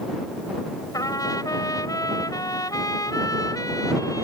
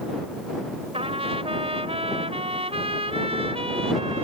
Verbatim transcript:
(no speech)